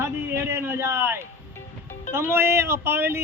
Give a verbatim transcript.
એડે ન જાય તમોએ અપાવેલી